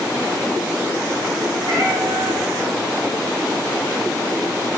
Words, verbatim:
(no speech)